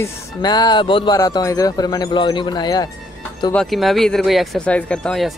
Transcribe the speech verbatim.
मैं बहुत बार आता हूँ इधर, पर मैंने ब्लॉग नहीं बनाया, तो बाकी मैं भी इधर कोई एक्सरसाइज करता हूँ जैसे